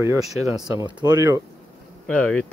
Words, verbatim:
Još jedan sam otvorio, evo vidite,